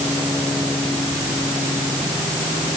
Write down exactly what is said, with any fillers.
(no speech)